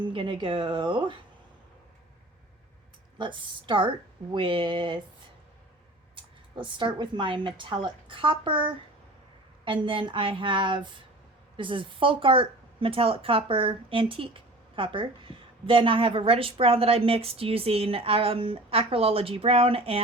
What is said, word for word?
I'm gonna go, let's start with, let's start with my metallic copper. And then I have, this is Folk Art metallic copper, antique copper. Then I have a reddish brown that I mixed using um, Acrylology brown and